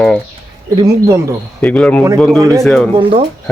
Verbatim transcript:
এটি মুখ বন্ধ, এগুলোর মুখ বন্ধ হইছে বন্ধ।